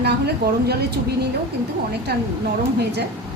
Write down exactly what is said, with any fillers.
না হলে গরম জলে চুবিয়ে নিলেও কিন্তু অনেকটা নরম হয়ে যায়।